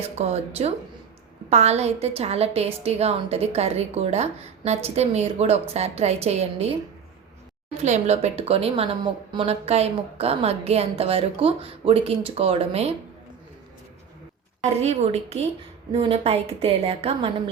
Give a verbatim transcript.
చేసుకోవచ్చు. పాలు అయితే చాలా టేస్టీగా ఉంటుంది కర్రీ కూడా. నచ్చితే మీరు కూడా ఒకసారి ట్రై చేయండి. ఫ్లేమ్లో పెట్టుకొని మనం మునక్కాయ ముక్క మగ్గేంత వరకు ఉడికించుకోవడమే. కర్రీ ఉడికి నూనె పైకి తేలాక మనం